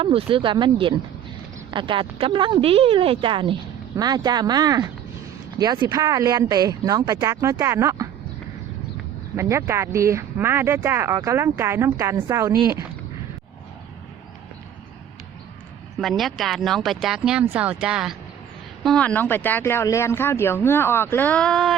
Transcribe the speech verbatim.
รู้สึกว่ามันเย็นอากาศกำลังดีเลยจ้านี่มาจ้ามาเดี๋ยวสิผ้าเลียนไปน้องประจักษ์เนาะจ้าเนาะบรรยากาศดีมาเด้อจ้าออกกำลังกายน้ำกันเศร้านี่บรรยากาศน้องประจักษ์งามเศร้าจ้ามาหอดน้องประจักษ์แล้วเลียนข้าวเดี๋ยวเหงื่อออกเลย